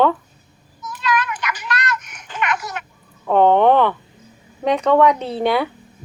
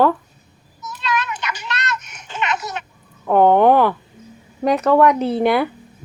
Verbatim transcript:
อ๋อแม่ก็ว่าดีนะ